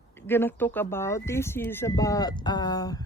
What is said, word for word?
gonna talk about this is about uh